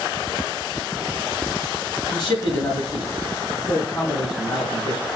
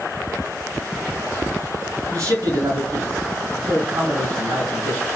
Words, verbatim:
I shifted another key. I put a combination, not a condition.